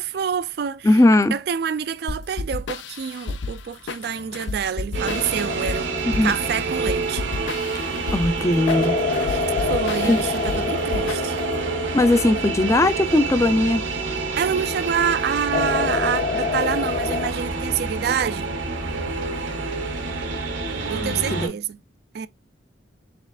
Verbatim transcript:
fofa. Uhum. Eu tenho uma amiga que ela perdeu o porquinho, o porquinho da Índia dela. Ele faleceu, era um uhum. café com leite. Oh, que lindo. Foi, a bicha tava bem triste. Mas assim, foi de idade ou foi um probleminha? Ela não chegou a, a, a detalhar não, mas eu imagino que tenha sido idade. Não tenho certeza.